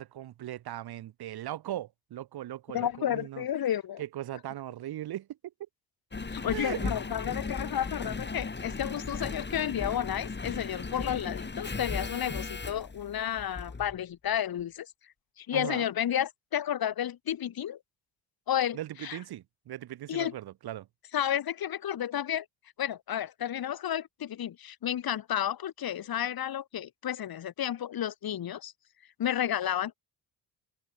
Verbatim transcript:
completamente loco, loco, loco, loco. No, qué cosa tan horrible. Oye, no, ¿sabes de qué me estaba acordando? Que es que justo un señor que vendía Bonais, el señor por los laditos tenía su negocito, una bandejita de dulces, y el Ajá. señor vendía, ¿te acordás del tipitín? O el, Del tipitín, sí. De tipitín sí y me el, acuerdo, claro. ¿sabes de qué me acordé también? Bueno, a ver, terminamos con el tipitín. Me encantaba porque esa era lo que, pues en ese tiempo, los niños me regalaban